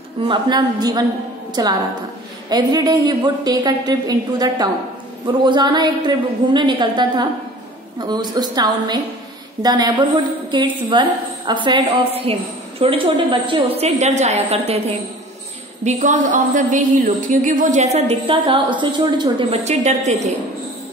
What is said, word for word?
अपना जीवन चला रहा था। Every day he would take a trip into the town, वो रोजाना एक ट्रिप घूमने निकलता था उस, उस टाउन में। The neighbourhood kids were afraid of him, छोटे छोटे बच्चे उससे डर जाया करते थे। Because of the way he looked, क्योंकि वो जैसा दिखता था उससे छोटे छोटे बच्चे डरते थे।